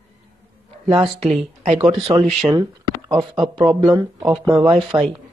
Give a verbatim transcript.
Lastly, I got a solution of a problem of my Wi-Fi.